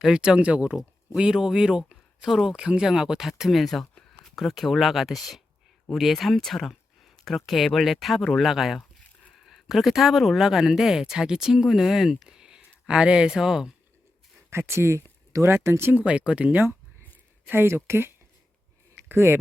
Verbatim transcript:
열정적으로 위로 위로 서로 경쟁하고 다투면서 그렇게 올라가듯이 우리의 삶처럼 그렇게 애벌레 탑을 올라가요. 그렇게 탑을 올라가는데 자기 친구는 아래에서 같이 놀았던 친구가 있거든요. 사이좋게. 그